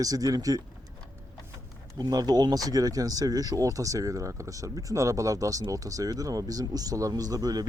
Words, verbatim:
Diyelim ki bunlarda olması gereken seviye şu orta seviyedir arkadaşlar. Bütün arabalarda aslında orta seviyedir ama bizim ustalarımızda böyle bir